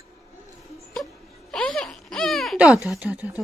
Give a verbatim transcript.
Да, да, да, да, да.